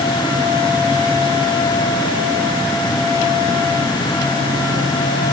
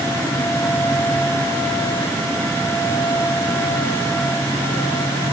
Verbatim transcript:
(no speech)